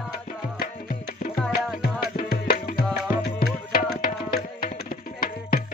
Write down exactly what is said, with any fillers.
(no speech)